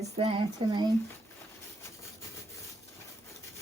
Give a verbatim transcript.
Is there tonight?